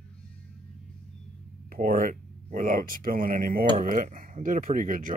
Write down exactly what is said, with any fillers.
pour it without spilling any more of it. I did a pretty good job.